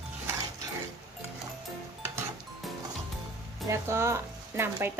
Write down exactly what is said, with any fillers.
แล้วก็นำไป